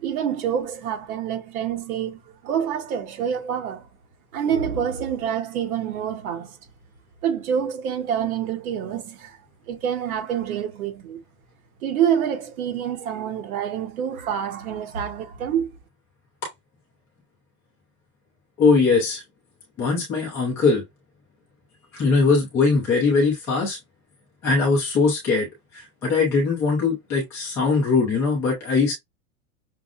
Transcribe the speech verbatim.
Even jokes happen like friends say, "Go faster, show your power." And then the person drives even more fast. But jokes can turn into tears. It can happen real quickly. Did you ever experience someone driving too fast when you sat with them? Oh, yes. Once my uncle, you know, he was going very, very fast and I was so scared. But I didn't want to like sound rude, you know, but I